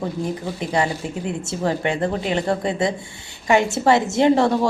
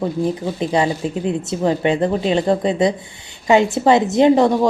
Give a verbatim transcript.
കുഞ്ഞു കുട്ടിക്കാലത്തേക്ക് തിരിച്ചു പോയപ്പോഴത്തെ കുട്ടികൾക്കൊക്കെ ഇത് കഴിച്ച് പരിചയം ഉണ്ടോയെന്ന്